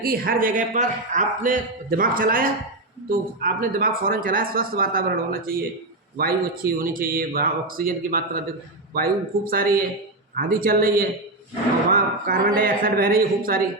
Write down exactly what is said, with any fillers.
कि हर जगह पर आपने दिमाग चलाया तो आपने दिमाग फ़ौरन चलाया, स्वस्थ वातावरण होना चाहिए, वायु अच्छी होनी चाहिए, वहाँ ऑक्सीजन की मात्रा, वायु खूब सारी है, आंधी चल रही है और वहाँ कार्बन डाइऑक्साइड बह रही है खूब सारी,